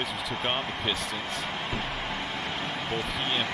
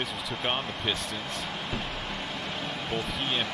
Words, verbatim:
Took on the Pistons. Both he and